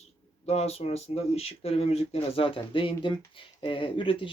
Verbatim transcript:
Daha sonrasında ışıkları ve müziklerine zaten değindim. Ee, üretici